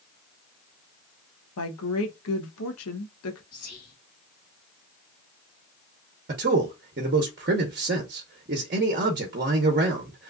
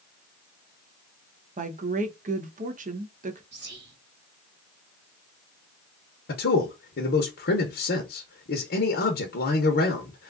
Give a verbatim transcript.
By great good fortune, the C. A tool, in the most primitive sense, is any object lying around,